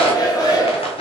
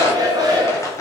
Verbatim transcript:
(no speech)